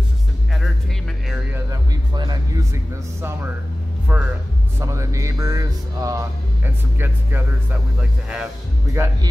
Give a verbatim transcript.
It's just an entertainment area that we plan on using this summer for some of the neighbors uh, and some get-togethers that we'd like to have. We got